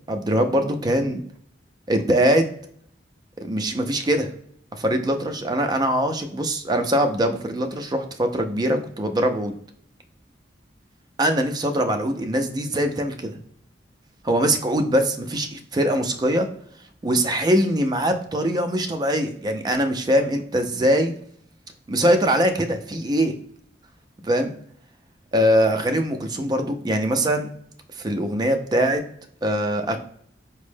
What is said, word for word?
عبد الوهاب برضو كان، انت قاعد، مش مفيش كده. فريد الأطرش، انا انا عاشق. بص انا بسبب ده فريد الأطرش رحت فتره كبيره كنت بتدرب عود. انا نفسي اضرب على العود، الناس دي ازاي بتعمل كده؟ هو ماسك عود بس مفيش فرقه موسيقيه، وسحلني معاه بطريقه مش طبيعيه. يعني انا مش فاهم انت ازاي مسيطر عليا كده، في ايه؟ فاهم؟ آه، اغاني ام كلثوم برضو، يعني مثلا في الاغنيه بتاعت آه